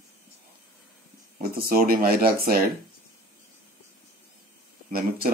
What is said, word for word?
with the sodium hydroxide. The mixture